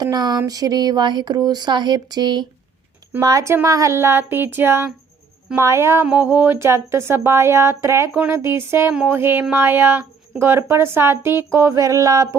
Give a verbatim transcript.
ਸਤਨਾਮ ਸ਼੍ਰੀ ਵਾਹਿਗੁਰੂ ਸਾਹਿਬ ਜੀ। ਮੱਝ ਮਹੱਲਾ ਤੀਜਾ। ਮਾਇਆ ਮੋਹ ਜਗਤ ਸਬਾਇਆ, ਤ੍ਰੈ ਗੁਣ ਦੀਸੈ ਮੋਹੇ ਮਾਇਆ। ਗੁਰ ਪ੍ਰਸਾਦੀ ਕੋ ਵਿਰਲਾ